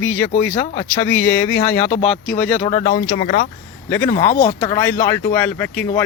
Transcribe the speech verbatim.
बीज है कोई सा, अच्छा बीज है ये भी। हाँ यहाँ तो बाग की वजह थोड़ा डाउन चमक रहा, लेकिन वहाँ बहुत तकड़ा है लाल ट्वेल्व पैकिंग वाली।